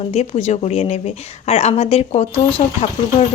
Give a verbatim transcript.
দিয়ে পুজো করিয়ে নেবে। আর আমাদের কত সব ঠাকুরঘর